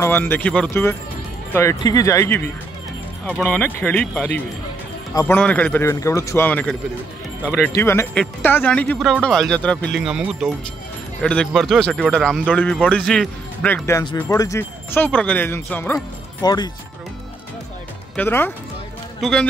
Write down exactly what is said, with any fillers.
मैंने देखिपे तो एठिकी जाइकी भी आपण मैंने खेली पारे आपण मैंने खेली पारे केवल छुआ मैंने खेली पारे एठी मैंने एटा जाणी पूरा गोटे बालजात्रा फिलिंग आमको दौर ये देखिपे से गोटे रामदोली भी पड़ी ब्रेक डांस भी पड़ी सब प्रकार जिन पड़ी के तू के